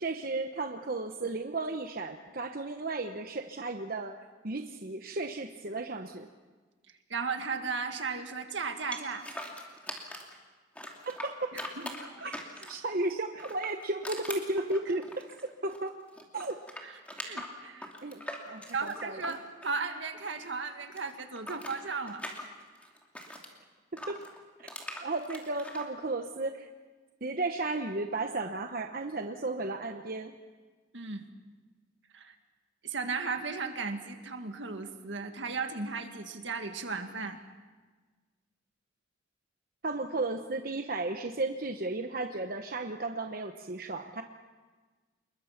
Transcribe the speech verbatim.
这时，汤姆克鲁斯灵光一闪，抓住另外一个鲨鲨鱼的鱼鳍，顺势骑了上去。然后他跟鲨鱼说：“驾驾驾！”鲨鱼说：“我也听不懂英语。”然后他说：“朝岸边开，朝岸边开，别走错方向了。”然后最终，汤姆克鲁斯骑着鲨鱼把小男孩安全的送回了岸边。嗯，小男孩非常感激汤姆克鲁斯，他邀请他一起去家里吃晚饭。汤姆克鲁斯第一反应是先拒绝，因为他觉得鲨鱼刚刚没有骑爽，他